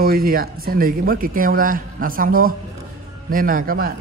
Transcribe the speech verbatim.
Tôi thì ạ sẽ lấy cái bớt cái keo ra là xong thôi. Nên là các bạn